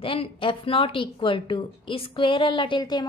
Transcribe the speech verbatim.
then f naught equal to ఈ square అలా వెళ్తే